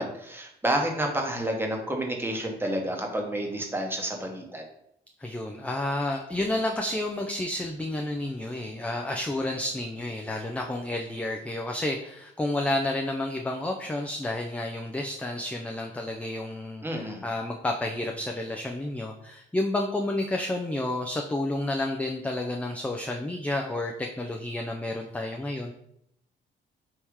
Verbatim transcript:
Bakit napakahalaga ng communication talaga kapag may distansya sa pagitan? Ayun, ah, yun na lang kasi yung magsisilbing ano ninyo, eh, ah, assurance ninyo, eh, lalo na kung L D R kayo. Kasi kung wala na rin namang ibang options dahil nga yung distance, yun na lang talaga yung, Mm, ah, magpapahirap sa relasyon ninyo. Yung bang komunikasyon niyo sa tulong na lang din talaga ng social media or teknolohiya na meron tayo ngayon,